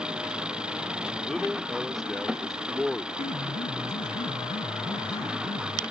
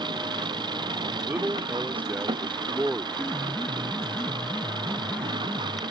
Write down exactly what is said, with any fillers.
Little Ella's death was glorious.